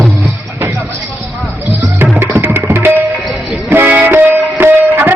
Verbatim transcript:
(no speech)